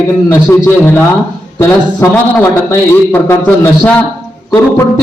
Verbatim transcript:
नशेचे ह्याला त्याला समाधान वाटत नाही, एक प्रकारचा नशा करू पण